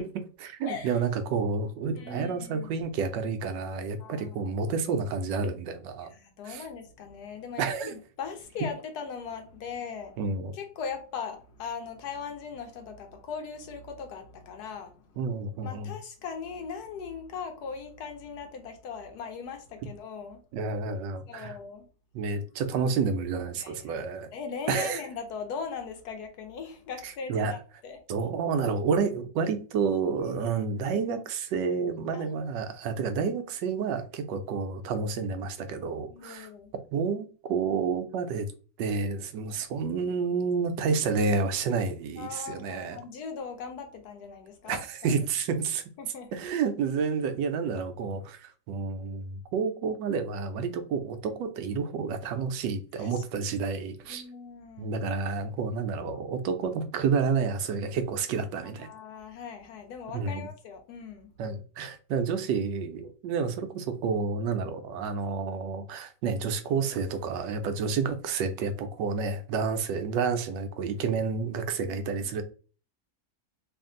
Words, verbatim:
でもなんかこう、う綾野さん雰囲気明るいから、やっぱりこう、モテそうな感じあるんだよいやな。ー、どうなんですかね。でもやっぱりバスケやってたのもあって、うん。結構やっぱ、あの、台湾人の人とかと交流することがあったから、うん、うん、まあ確うん。かに何人かこういい感じになってた人は、まあいましたけど、いやいやいや、そう。めっちゃ楽しんでもいるじゃないですか、それ。え、恋愛面だとどうなんですか逆に。学生じゃないや、くて。どうだろう。俺、割と、うん、大学生まであ、は、あ、てか大学生は結構こう楽しんでましたけど、もう、高校までって、そそんな大した恋愛はしてないですよああ、ね。柔道頑張ってたんじゃないですかしっかり。全然、全然いや、なんだろう、こう、うん、高校までは割とこう男といる方が楽しいって思ってた時代。うだかん。ら、こう、なんだろう、男のくだらない遊びが結構好きだったみたいな。ああ、はいはい。でも分かりまうん。すよ。うん。うん。だから女子、でもそれこそこう、なんだろう、あのね、女子高生とか、やっぱ女子学生ってやっぱこうね、男性、男子のこうイケメン学生がいたりする